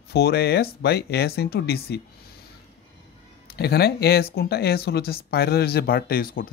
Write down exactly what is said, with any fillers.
Four A S by A S into D C. এখানে as কোনটা, as হলো যে স্পাইরালের যে বারটা ইউজ করতে